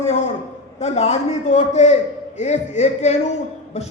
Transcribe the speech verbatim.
ਹੋਣ ਤਾਂ ਲਾਜ਼ਮੀ ਤੌਰ ਤੇ ਇਸ ਏਕੇ ਨੂੰ